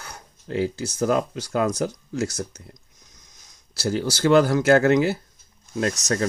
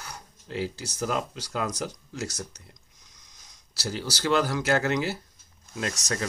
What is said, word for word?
Eight, इस तरह आप इसका आंसर लिख सकते हैं। चलिए उसके बाद हम क्या करेंगे, नेक्स्ट सेकंड